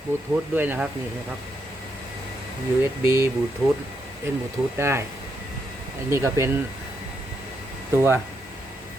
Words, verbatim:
บลูทูธด้วยนะครับนี่นะครับ ยู เอส บี บลูทูธเล่นบลูทูธได้อันนี้ก็เป็นตัว